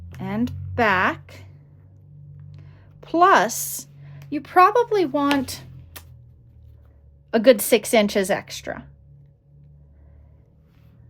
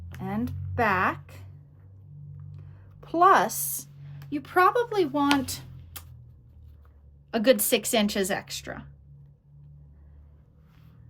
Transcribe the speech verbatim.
and back. Plus, you probably want a good six inches extra.